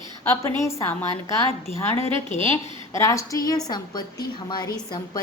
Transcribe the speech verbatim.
अपने सामान का ध्यान रखें। राष्ट्रीय संपत्ति हमारी संपत्ति